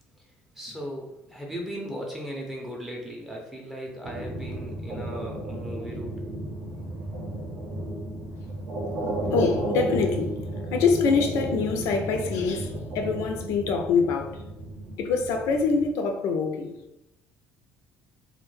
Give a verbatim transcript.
So, have you been watching anything good lately? I feel like I have been in a movie route. Oh, definitely. I just finished that new sci fi series everyone's been talking about. It was surprisingly thought provoking.